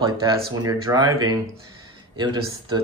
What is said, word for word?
like that. So when you're driving, it'll just, the